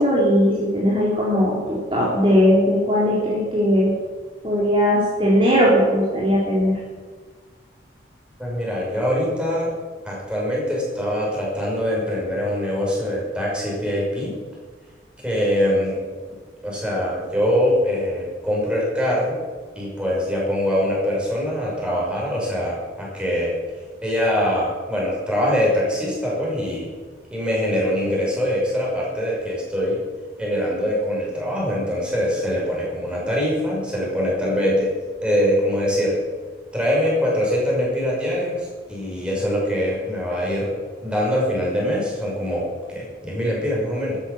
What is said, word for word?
Y si tienes ahí como tu top de, de cuáles crees que podrías tener o que te gustaría tener. Pues mira, yo ahorita actualmente estaba tratando de emprender en un negocio de taxis V I P que, mm, o sea, yo eh, compro el carro y pues ya pongo a una persona a trabajar, o sea, a que ella, bueno, trabaje de taxista pues y, y me genera un ingreso extra aparte del que estoy generando de- con el trabajo. Entonces se le pone como una tarifa, se le pone tal vez, eh, como decir, tráeme cuatrocientos lempiras diarios y eso es lo que me va a ir dando al final de mes, son como ¿qué? diez mil lempiras más o menos.